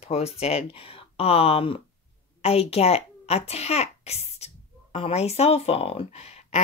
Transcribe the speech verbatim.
posted, um, I get a text on my cell phone,